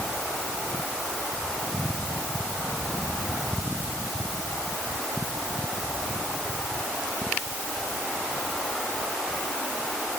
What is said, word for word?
(no speech)